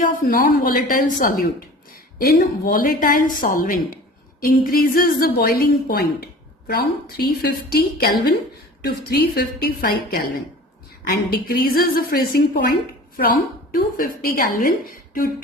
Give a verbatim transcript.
of non-volatile solute. In volatile solvent, increases the boiling point from three hundred fifty Kelvin to three hundred fifty-five Kelvin and decreases the freezing point from two hundred fifty Kelvin to